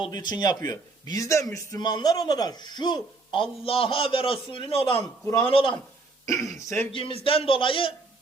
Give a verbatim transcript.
olduğu için yapıyor. Biz de Müslümanlar olarak şu Allah'a ve Resulüne olan, Kur'an'a olan sevgimizden dolayı